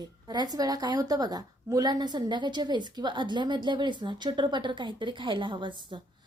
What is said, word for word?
बऱ्याच वेळा काय होतं बघा, मुलांना संध्याकाळच्या वेळेस किंवा आदल्या मधल्या वेळेस ना चटरपटर काहीतरी खायला हवं असतं.